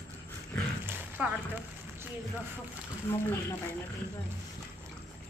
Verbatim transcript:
ਪਾੜ ਦੋ ਚੀਜ਼ ਦਾ ਮਮੂਰ ਨਾ ਪੈਣਾ ਕਈ ਵਾਰ